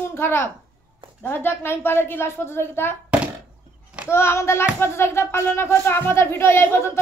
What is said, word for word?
মন খারাপ। দেখা যাক নাইম পারে কি লাস্ট প্রতিযোগিতা। তো আমাদের লাস্ট প্রতিযোগিতা পারলো না, তো আমাদের ভিডিও এই পর্যন্ত।